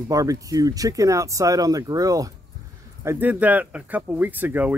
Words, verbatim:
Barbecue chicken outside on the grill. I did that a couple weeks ago.